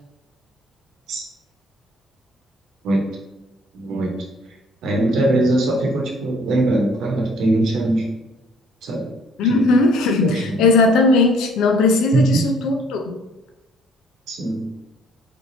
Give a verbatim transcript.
Muito, muito. Aí muitas vezes eu só fico, tipo, lembrando, cara, tu tem vinte anos, sabe? Tipo, Uhum. Exatamente. Não precisa disso tudo. sim.